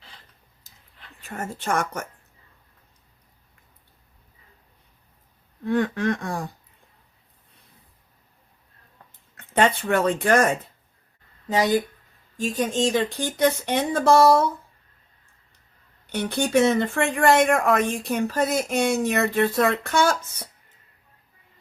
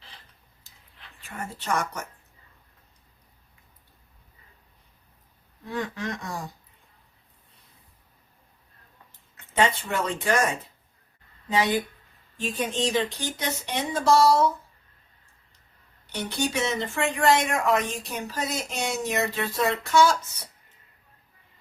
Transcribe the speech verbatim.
Try the chocolate. Mm-mm-mm. That's really good. Now you you can either keep this in the bowl and keep it in the refrigerator, or you can put it in your dessert cups